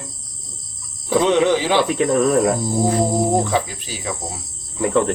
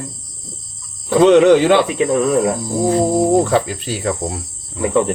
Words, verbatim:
เบอร์เลยอยู่เนาะที่กันเออนั่นแหละโอ้ครับ เอฟ ซี ครับผมไม่เข้าใจ